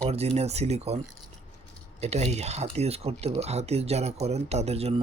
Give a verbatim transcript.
Original silicon. এটাই হাত use করতে হাত ইউজ যারা করেন তাদের জন্য